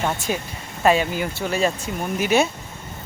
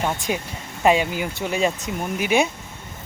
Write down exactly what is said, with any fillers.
কাছে, তাই আমিও চলে যাচ্ছি মন্দিরে।